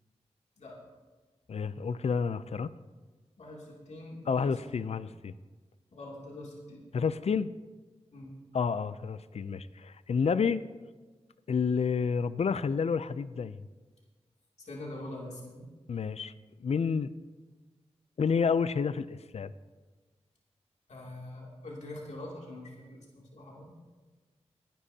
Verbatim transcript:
إيه، قول كده اختيارات. اه واحد وستين واحد وستين. ثلاثة وستين. اه اه ثلاثة وستين ماشي. النبي اللي ربنا خلى له الحديد زي. ماشي. مين مين هي أول شهيدة في الإسلام؟